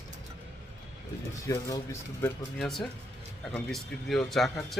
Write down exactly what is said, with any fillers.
এই যে সিয়াজও বিস্কুট বের করে নিয়ে আছে, এখন বিস্কুট দিয়েও চা খাচ্ছে।